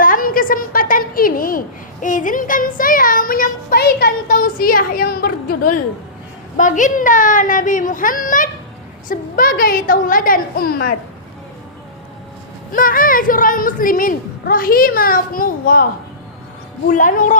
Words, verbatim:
Dalam kesempatan ini, izinkan saya menyampaikan tausiah yang berjudul Baginda Nabi Muhammad sebagai tauladan umat. Ma'asyiral muslimin rahimakumullah. Bulan